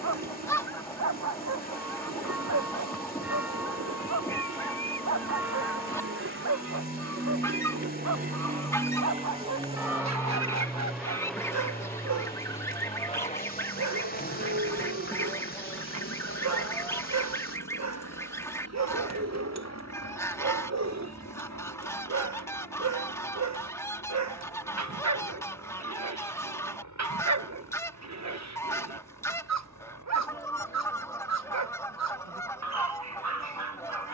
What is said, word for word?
(no speech)